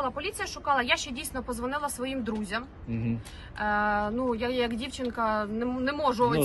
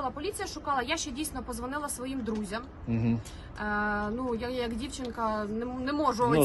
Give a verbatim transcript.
Поліція шукала, я ще дійсно позвонила своїм друзям. Угу. Е, ну, я як дівчинка не, не можу...